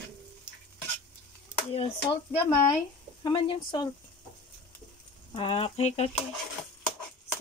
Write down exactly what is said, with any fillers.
Yung salt gamay. Haman yung salt. Okay, okay.